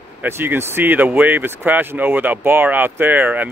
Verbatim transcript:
As you can see, the wave is crashing over that bar out there, and